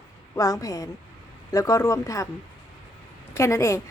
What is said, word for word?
วางแผนแล้วก็ร่วมทำแค่นั้นเอง